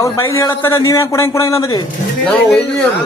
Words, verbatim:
ಅವ್ರ ಬೈಲಿ ಹೇಳತ್ತಾರ ನೀವ್ ಹೆಂಗ್ ಕೊಡಂಗ್ ಕೊಡಂಗಿಲ್ಲ ಅಂದ್ರಿ.